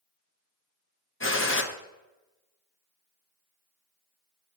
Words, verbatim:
(no speech)